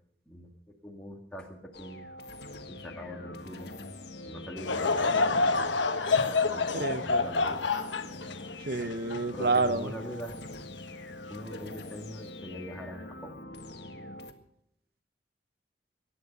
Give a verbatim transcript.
Menurutku kumusta seperti wisatawan ke gunung Rosalía. Sí, claro. Sí, claro. Una vida, uno de mis sueños sería viajar a Japón.